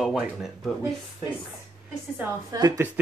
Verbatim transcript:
Got weight on it, but we this, think this, this is Arthur. This, this,